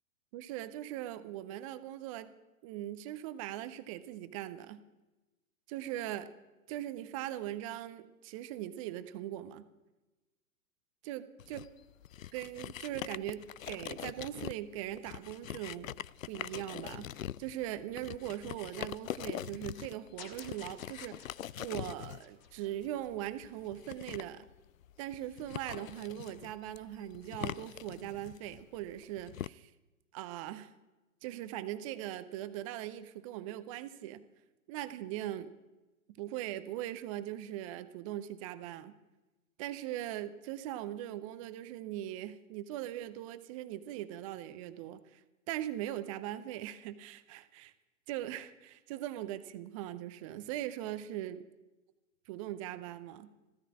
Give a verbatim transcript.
不是，就是我们的工作，嗯，其实说白了是给自己干的，就是就是你发的文章其实是你自己的成果嘛，就就跟就是感觉给在公司里给人打工这种不一样吧。就是你要如果说我在公司里，就是这个活都是老，就是我只用完成我分内的，但是分外的话，如果我加班的话，你就要多付我加班费，或者是啊、呃就是反正这个得得到的益处跟我没有关系，那肯定不会不会说就是主动去加班啊。但是就像我们这种工作，就是你你做的越多，其实你自己得到的也越多，但是没有加班费，就就这么个情况，就是所以说是主动加班嘛。